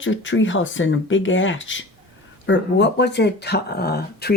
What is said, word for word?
a treehouse in a big ash. Or what was it, uh, tree